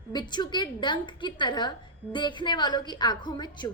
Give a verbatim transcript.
बिच्छू के डंक की तरह देखने वालों की आंखों में चुभ